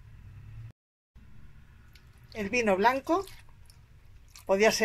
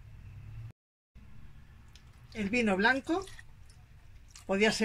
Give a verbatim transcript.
El vino blanco podía ser